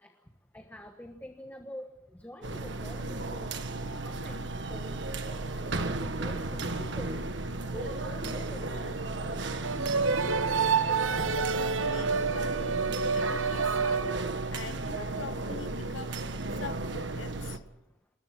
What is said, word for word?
I, I have been thinking about joining a volunteer group. Sometimes volunteering feels so difficult, so unmotivated. And will probably become some programs.